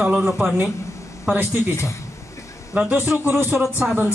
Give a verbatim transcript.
चालवन पर्ने परिस्थिति छ। र दोस्रो कुरो स्रोत साधन